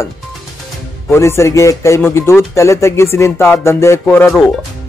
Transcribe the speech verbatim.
ಪೊಲೀಸರಿಗೆ ಕೈ ಮುಗಿದು ತಲೆ ತಗ್ಗಿಸಿ ನಿಂತ ದಂಧೆಕೋರರು.